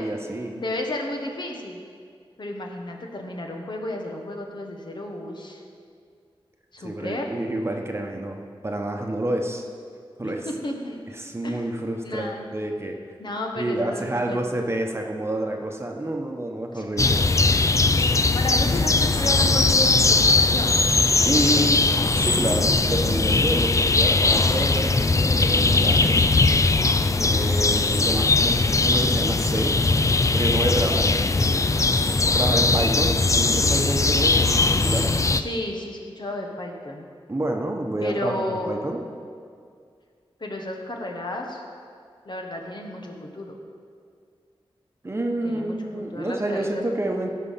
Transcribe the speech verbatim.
Y así. Debe ser muy difícil. Pero imagínate terminar un juego y hacer un juego todo desde cero. Uy. Sí, pero igual créanme, no, para nada no lo es. No lo es. Es muy frustrante de que no, pero y haces algo, se te desacomoda otra cosa. No, no, no, no, es horrible. Para eso se hace una construcción. Sí, claro. Pero no voy a trabajar. Trabajar en Python. Sí, sí, he escuchado de Python. Bueno, voy a pero... trabajar en Python. Pero esas carreras, la verdad, tienen mucho futuro. Mm, tienen mucho futuro. No sé, yo siento que una